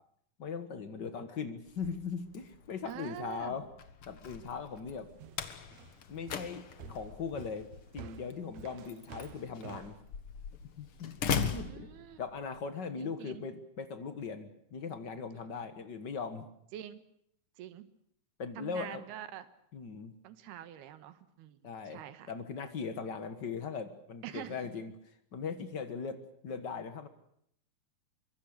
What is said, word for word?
ไม่ต้องตื่นมาดูตอนขึ้น ไม่ชอบตื่นเช้าแบบตื่นเช้ากับผมนี่แบบไม่ใช่ของคู่กันเลยสิ่งเดียวที่ผมยอมตื่นเช้าก็คือไปทำงานกับอนาคตถ้ามีลูกคือไปไปส่งลูกเรียนนี่แค่สองอย่างที่ผมทำได้อย่างอื่นไม่ยอมจริงจริงเป็นทำงานก็ต้องเช้าอยู่แล้วเนาะใช่ใช่ค่ะแต่มันคือหน้าที่สองอย่างนั้นคือถ้าเกิดมันเปลี่ยนแปลงจริงมันไม่ใช่สิ่งที่เราจะเลือกเลือกได้นะครับ